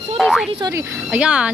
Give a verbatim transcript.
Sorry, sorry, sorry. Ayan.